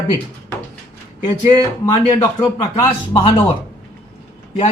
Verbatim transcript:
याचे माननीय डॉक्टर प्रकाश महानवर